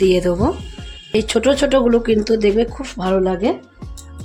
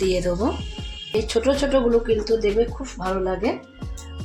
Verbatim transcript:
দিয়ে দেবো। এই ছোট ছোটোগুলো কিন্তু দেখবে খুব ভালো লাগে।